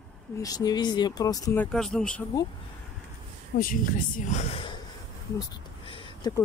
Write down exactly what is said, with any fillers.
Вишни везде, просто на каждом шагу. Очень красиво. У нас тут такой